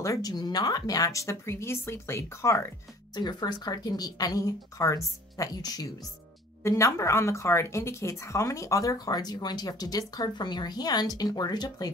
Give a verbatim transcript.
color do not match the previously played card. So your first card can be any cards that you choose. The number on the card indicates how many other cards you're going to have to discard from your hand in order to play